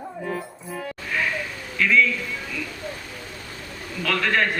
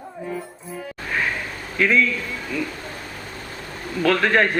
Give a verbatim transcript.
ইনি বলতে চাইছে